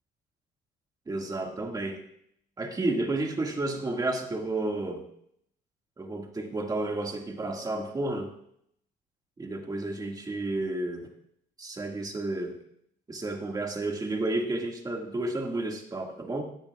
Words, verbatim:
Exato, também. Aqui, depois a gente continua essa conversa que eu vou, eu vou ter que botar um negócio aqui para assar no forno e depois a gente segue essa, essa conversa aí. Eu te ligo aí porque a gente tá, tô gostando muito desse papo, tá bom?